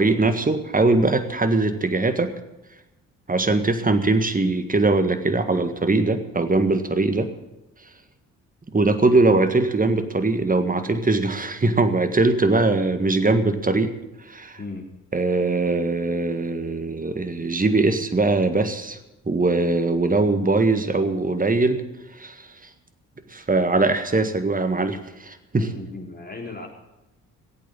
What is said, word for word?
الطريق نفسه حاول بقى تحدد اتجاهاتك عشان تفهم تمشي كده ولا كده على الطريق ده أو جنب الطريق ده. وده كله لو عطلت جنب الطريق، لو ما عطلتش جنب لو عطلت بقى مش جنب الطريق، مم. آه، جي بي اس بقى بس، و- ولو بايظ أو قليل فعلى إحساسك بقى يا معلم. عين العقل.